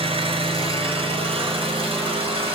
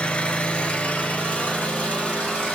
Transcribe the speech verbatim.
(no speech)